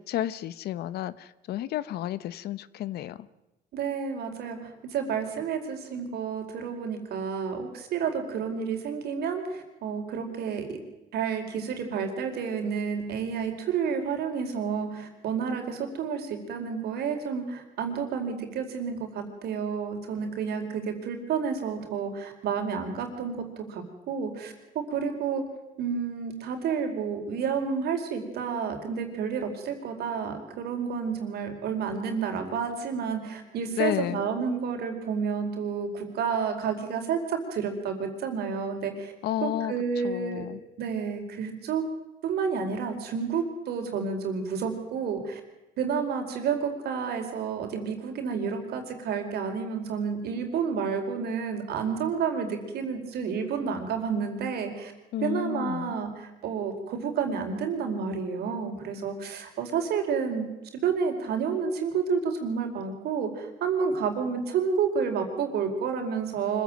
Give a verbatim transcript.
대체할 수 있을 만한 좀 해결 방안이 됐으면 좋겠네요. 네, 맞아요. 이제 말씀해 주신 거 들어보니까 혹시라도 그런 일이 생기면 어 그렇게 이 잘 기술이 발달되어 있는 에이아이 툴을 활용해서 원활하게 소통할 수 있다는 거에 좀 안도감이 느껴지는 것 같아요. 저는 그냥 그게 불편해서 더 마음에 안 갔던 것도 같고 어 그리고 음 다들 뭐 "위험할 수 있다. 근데 별일 없을 거다. 그런 건 정말 얼마 안 된다."라고 하지만 뉴스에서 네. 나오는 거를 보면 또 국가 가기가 살짝 두렵다고 했잖아요. 근데 꼭 어 그 그쵸. 네 그쪽뿐만이 아니라 중국도 저는 좀 무섭고 그나마 주변 국가에서 어디 미국이나 유럽까지 갈 게 아니면 저는 일본 말고는 안정감을 느끼는 저 일본도 안 가 봤는데 음. 그나마 어 거부감이 안 든단 말이에요. 그래서 어 사실은 주변에 다녀오는 친구들도 정말 많고 한 번 가 보면 천국을 맛보고 올 거라면서